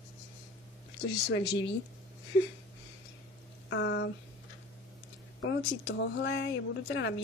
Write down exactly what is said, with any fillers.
protože jsou jak živí. A pomocí tohohle je budu teda nabírat.